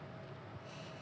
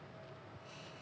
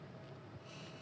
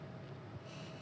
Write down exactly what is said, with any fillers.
(no speech)